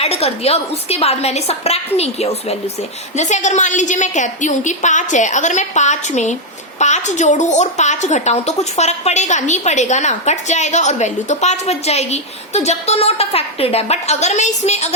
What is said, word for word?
Add कर दिया और उसके बाद मैंने सबट्रैक्ट नहीं किया उस वैल्यू से। जैसे अगर मान लीजिए मैं कहती हूँ कि पांच है, अगर मैं पांच में पांच जोड़ू और पांच घटाऊं तो कुछ फर्क पड़ेगा? नहीं पड़ेगा ना, कट जाएगा और वैल्यू तो पांच बच जाएगी। तो जब तो नॉट अफेक्टेड है। बट अगर मैं इसमें अगर